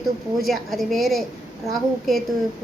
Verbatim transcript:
పూజ అది వేరే, రాహుకేతు